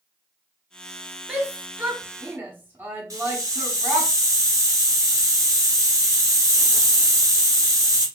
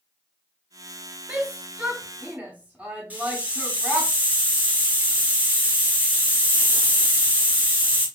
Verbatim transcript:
Mister Penis, I'd like to rap.